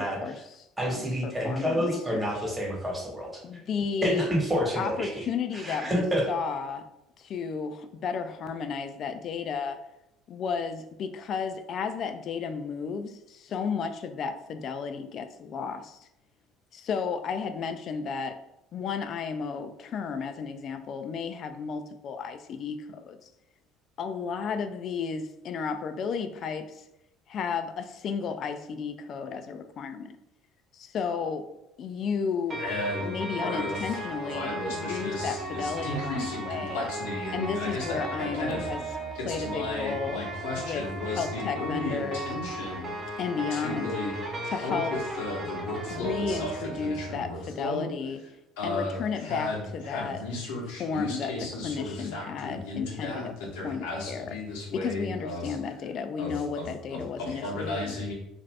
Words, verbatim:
I C D ten codes are not the same across the world. The Unfortunately. opportunity that we saw to better harmonize that data was because as that data moves, so much of that fidelity gets lost. So I had mentioned that one I M O term, as an example, may have multiple I C D codes. A lot of these interoperability pipes have a single I C D code as a requirement. So you and maybe unintentionally lose that fidelity along the way. And this is where I M O has played a big role with health tech vendors and beyond to help reintroduce that fidelity and return it back to that form that the clinician had intended at the point of care. Because we understand that data. We know what that data was initially.